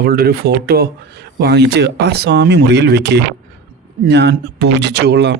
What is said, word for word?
അവളുടെ ഒരു ഫോട്ടോ വാങ്ങിച്ച് ആ സ്വാമി മുറിയിൽ വെക്കേ, ഞാൻ പൂജിച്ചു കൊള്ളാം.